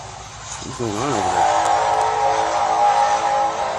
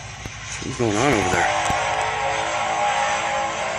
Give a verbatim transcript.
What's going on over there?